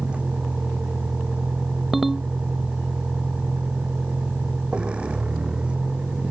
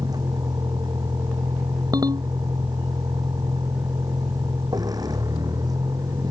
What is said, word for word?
(no speech)